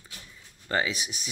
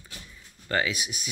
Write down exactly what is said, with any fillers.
But it's, it's